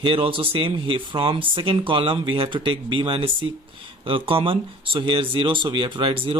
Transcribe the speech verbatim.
Here also same, here from second column we have to take b minus c uh, common, so here zero, so we have to write zero.